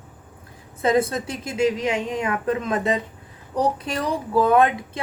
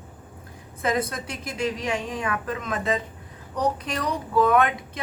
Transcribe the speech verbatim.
सरस्वती की देवी आई है यहाँ पर, मदर। ओके ओ गॉड, क्या